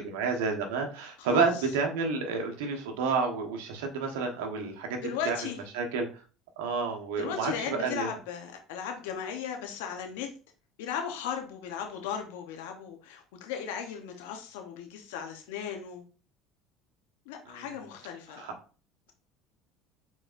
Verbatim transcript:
اجتماعية زي زمان، فبقت خالص. بتعمل آآ قُلتِ لي صداع و والشاشات دي مثلًا أو الحاجات دي بتعمل دلوقتي مشاكل آه، و وما دلوقتي عادش العيال بقى اللي هي بتلعب ألعاب جماعية بس على النت، بيلعبوا حرب وبيلعبوا ضرب وبيلعبوا وتلاقي العيّل متعصب وبيجِس على أسنانه، لأ حاجة إمم، مختلفة لأ. ح